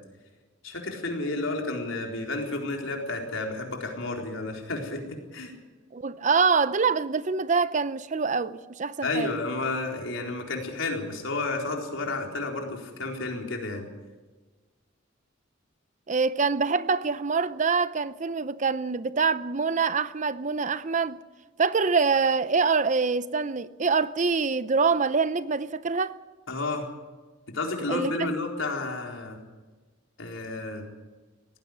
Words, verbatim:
مش فاكر فيلم ايه اللي هو اللي كان بيغني فيه اغنيه اللي هي بتاعت بحبك يا حمار دي، انا مش عارف ايه. و- اه ده لا، بس ده الفيلم ده كان مش حلو قوي، مش احسن حاجة. ايوه هو يعني ما كانش حلو، بس هو سعد الصغير طلع برضه في كام فيلم كده يعني. إيه كان بحبك يا حمار ده، كان فيلم ب- كان بتاع منى احمد، منى احمد. فاكر آه، ايه ار إيه استني، ايه ار تي دراما اللي هي النجمة دي، فاكرها؟ اه انت قصدك اللي هو اللي الفيلم اللي كانت هو بتاع آه